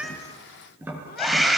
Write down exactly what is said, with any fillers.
(no speech)